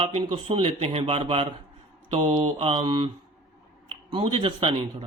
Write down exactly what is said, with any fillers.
आप इनको सुन लेते हैं बार बार तो आम, मुझे जचता नहीं थोड़ा।